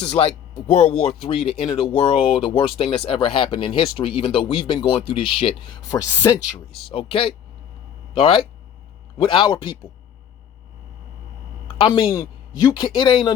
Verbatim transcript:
is like World War Three, the end of the world, the worst thing that's ever happened in history, even though we've been going through this shit for centuries, okay? All right? With our people. I mean, you can, it ain't